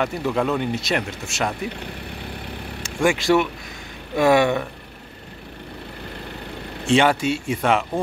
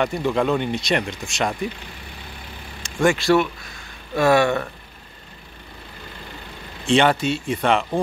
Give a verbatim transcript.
do kaloni në qendër të fshatit dhe kështu uh, Jati i tha